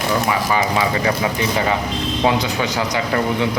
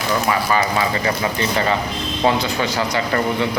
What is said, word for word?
মার্কেটে আপনার তিন টাকা পঞ্চাশ পয়সা চার টাকা পর্যন্ত